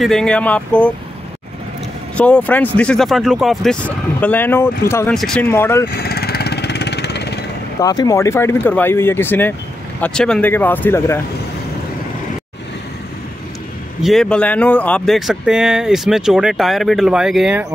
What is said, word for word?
देंगे हम आपको। So friends, this is the front look of this Baleno two thousand sixteen model. काफ़ी modified भी करवाई हुई है किसी ने, अच्छे बंदे के पास ही लग रहा है। ये बलेनो आप देख सकते हैं, इसमें चौड़े टायर भी डलवाए गए हैं।